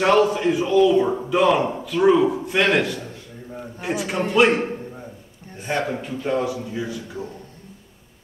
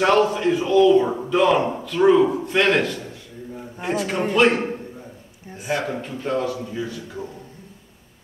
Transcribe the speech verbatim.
Self is over, done, through, finished. Yes, it's complete. Yes. It happened two thousand years ago.